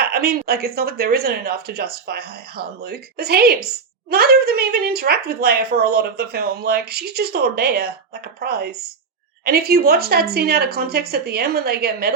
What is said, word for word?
I mean, like, it's not like there isn't enough to justify Han Luke. There's heaps. Neither of them even interact with Leia for a lot of the film. Like, she's just all there, like a prize. And if you watch that scene out of context at the end when they get medal